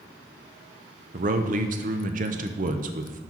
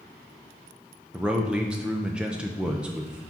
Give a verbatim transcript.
The road leads through majestic woods with